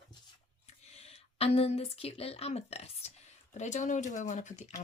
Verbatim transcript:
And then this cute little amethyst. But I don't know, do I want to put the